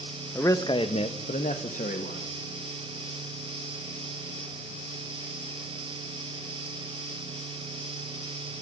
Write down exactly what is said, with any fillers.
A risk, I admit, but a necessary one.